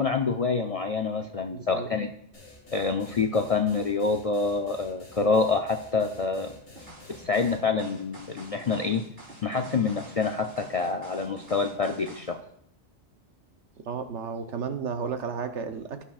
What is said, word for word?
يكون عنده هواية معينة مثلا، سواء كانت آه، موسيقى، فن، رياضة، آه، قراءة حتى، آه، بتساعدنا فعلا إن إحنا إيه نحسن من نفسنا حتى ك- على المستوى الفردي للشخص. اه، ما وكمان هقول لك على حاجة، الأكل